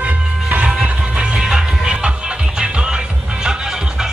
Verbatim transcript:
(no speech)